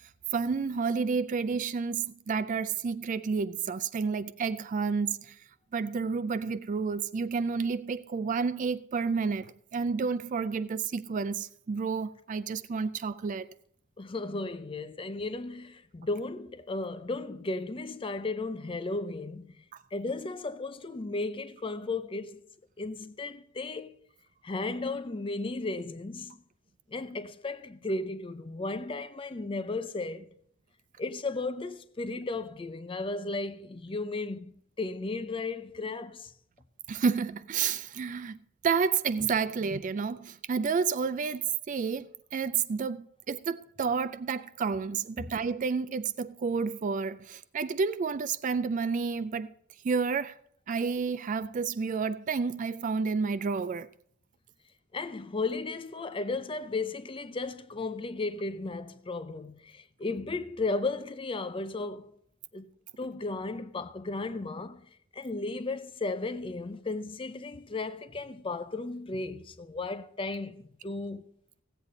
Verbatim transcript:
Fun holiday traditions that are secretly exhausting, like egg hunts, but the ru- but with rules. You can only pick one egg per minute, and don't forget the sequence, bro. I just want chocolate. Oh yes, and you know, don't uh, don't get me started on Halloween. Adults are supposed to make it fun for kids. Instead, they hand out mini raisins and expect gratitude. One time, my neighbor said, "It's about the spirit of giving." I was like, "You mean tiny dried grabs?" That's exactly it, you know. Adults always say it's the it's the thought that counts, but I think it's the code for I didn't want to spend money, but here I have this weird thing I found in my drawer. And holidays for adults are basically just complicated maths problem. If we travel three hours of, to grandpa, grandma and leave at seven a m, considering traffic and bathroom breaks, what time do